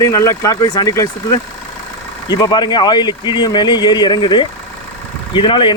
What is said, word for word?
நல்லா clock wise anti clock சுற்றுது. இப்போ பாருங்கள் ஆயில் கீழே மேலேயும் ஏறி இறங்குது. இதனால்